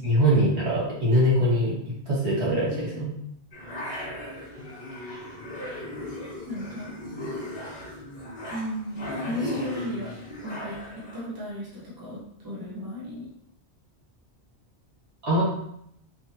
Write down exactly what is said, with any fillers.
日本にいたら犬猫に一発で食べられちゃいそう。うん。ニュージーランドなんかい行ったことある人とかお、おる周りに。あ、